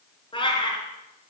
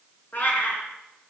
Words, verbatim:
(no speech)